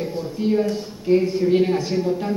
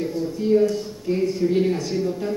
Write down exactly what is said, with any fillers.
deportivas que se vienen haciendo tanto